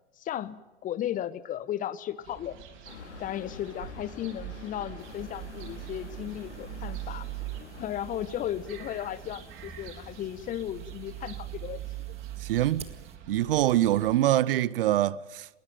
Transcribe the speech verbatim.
向国内的那个味道去靠拢。当然也是比较开心能听到你分享自己的一些经历和看法。然后之后有机会的话，希望就是我们还可以深入继续探讨这个问题。行，以后有什么这个